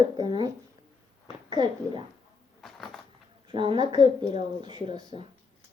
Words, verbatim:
demek kırk lira. Şu anda kırk lira oldu şurası.